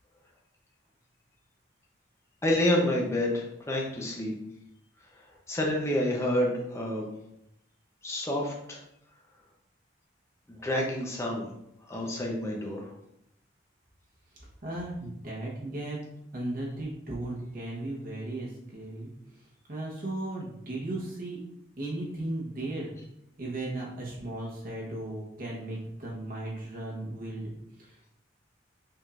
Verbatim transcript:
I lay on my bed trying to sleep. Suddenly, I heard a soft, dragging sound outside my door. Uh, that gap under the door can be very scary. Uh, so, did you see anything there? Even a, a small shadow can make the mind run wild.